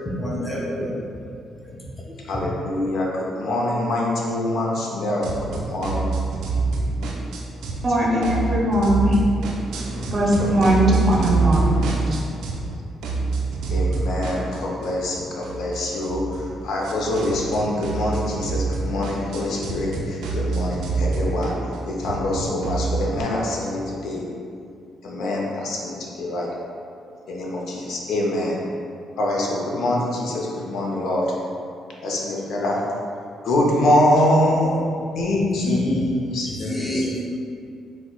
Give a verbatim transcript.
Hallelujah. Good morning, mighty woman Chanel. Good morning. Good morning, everyone. First, good morning to one and all. Amen. God bless you. God bless you. I also respond. Good morning, Jesus. Good morning, Holy Spirit. Good morning, everyone. We thank God so much for the man I seen you today. The man I seen you today, right? In the name of Jesus. Amen. Alright, so good morning, Jesus. Good morning, Lord. Let's sing it together. Good morning, Jesus.